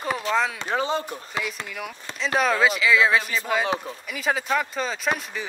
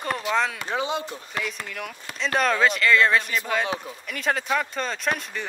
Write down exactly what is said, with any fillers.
local, Vaughn. You're a local. Place, and you know, in the rich area, rich neighborhood. And you try to talk to a trench dude.